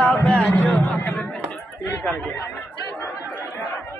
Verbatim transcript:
तीर कर गया।